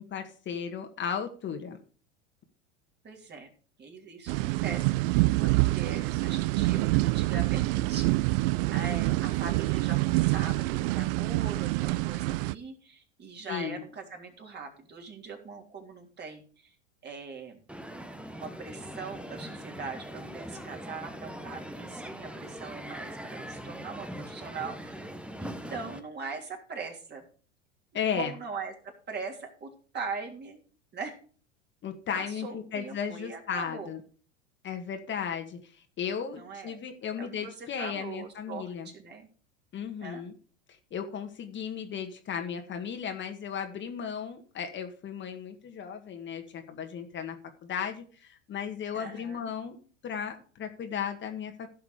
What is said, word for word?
parceiro à altura. Pois é, e isso acontece porque a gente, antigamente, a, a família já pensava que era amor, alguma coisa ali, e já era um Sim. casamento rápido. Hoje em dia, como, como não tem é, uma pressão da sociedade para mulher se casar tão rápido assim, a pressão é mais para se tornar uma profissional, então não há essa pressa. E como É, não há essa pressa, o time, né, o timing passou o fica tempo e desajustado. acabou, É verdade. Eu não é? tive eu É me o que você dediquei à minha falou, família. sorte, né? Hã? Uhum. Eu consegui me dedicar à minha família, mas eu abri mão, eh, eu fui mãe muito jovem, né, eu tinha acabado de entrar na faculdade, mas eu abri Aham. mão para para cuidar da minha fa